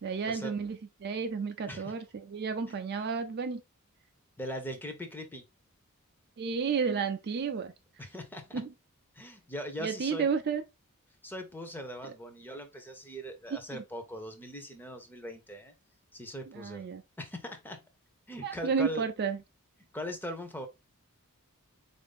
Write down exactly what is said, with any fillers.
De allá O del dos sea, mil dieciséis, dos mil catorce, yo ya acompañaba a Bad Bunny. de las del Creepy Creepy. Sí, de la antigua. Yo, yo ¿Y a sí ti te soy, gusta? soy puser de Bad Bunny. Yo lo empecé a seguir hace poco, dos mil diecinueve, dos mil veinte, ¿eh? Sí, soy Ah, puser. ya. ¿Cuál, No me cuál, importa. cuál es tu álbum favorito?